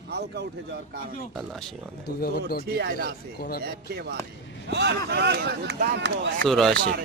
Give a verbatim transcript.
হালকা উঠে যাওয়ার কারণে চুরাশি